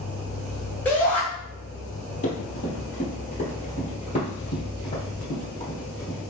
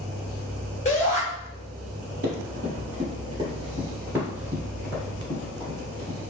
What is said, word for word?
(no speech)